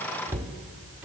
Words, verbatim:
(no speech)